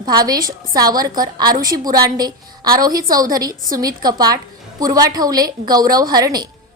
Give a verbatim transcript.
भावेश सावरकर, आरुषी बुरांडे, आरोही चौधरी, सुमित कपाट, पूर्वा ठवले, गौरव हरणे,